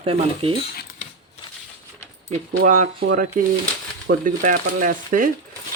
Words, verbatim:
అయితే మనకి ఎక్కువ కూరకి కొద్దిగా పేపర్లు వేస్తే